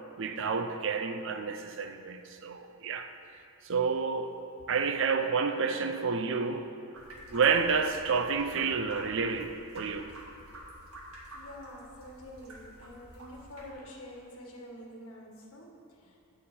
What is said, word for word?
without carrying unnecessary weight. So yeah. So I have one question for you. When does stopping feel relieving for you? Yeah, certainly. And thank you for sharing such an amazing answer.